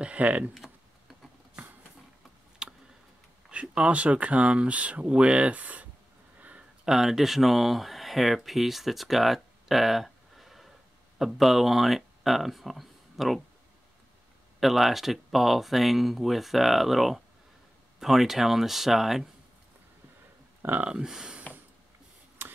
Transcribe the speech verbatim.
ahead. She also comes with an additional hair piece that's got uh, a bow on it, uh, a little elastic ball thing with a little ponytail on the side. Um,